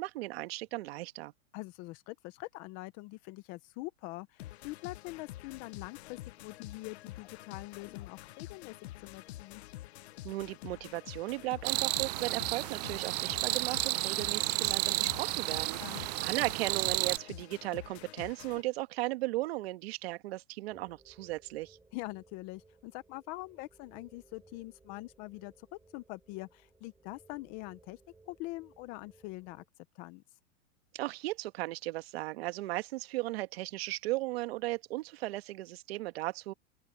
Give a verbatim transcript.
machen den Einstieg dann leichter. Also so so Schritt-für-Schritt-Anleitungen, die finde ich ja super. Wie bleibt denn das Team dann langfristig motiviert, die digitalen Lösungen auch regelmäßig zu nutzen? Nun, die Motivation, die bleibt einfach hoch, wenn Erfolg natürlich auch sichtbar gemacht und regelmäßig gemeinsam besprochen werden. Anerkennungen jetzt für digitale Kompetenzen und jetzt auch kleine Belohnungen, die stärken das Team dann auch noch zusätzlich. Ja, natürlich. Und sag mal, warum wechseln eigentlich so Teams manchmal wieder zurück zum Papier? Liegt das dann eher an Technikproblemen oder an fehlender Akzeptanz? Auch hierzu kann ich dir was sagen. Also meistens führen halt technische Störungen oder jetzt unzuverlässige Systeme dazu,